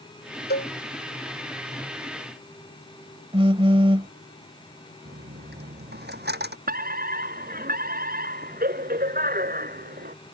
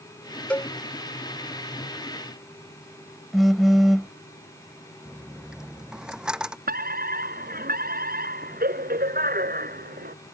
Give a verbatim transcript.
(no speech)